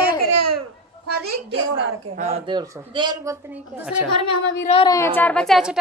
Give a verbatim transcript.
देवर sir देवर गोतनी के दूसरे घर में हम अभी रह रहे हैं, चार बच्चा छोटा